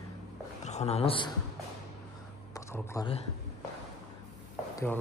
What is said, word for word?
Xonamiz, fotografiklari